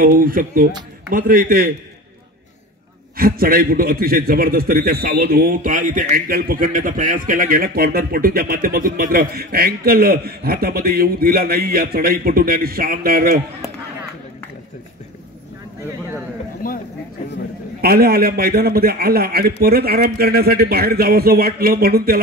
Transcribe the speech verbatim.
होऊ शकतो. मात्र इथे हा चढाईपटू अतिशय जबरदस्तरित्या सावध होता इथे अँकल पकडण्याचा प्रयास केला गेला. कॉर्नर पटूच्या माध्यमातून मात्र अँकल हातामध्ये येऊ दिला नाही या चढाईपटूने आणि शानदार आल्या आल्या मैदानामध्ये आला आणि परत आराम करण्यासाठी बाहेर जावंसं वाटलं म्हणून त्याला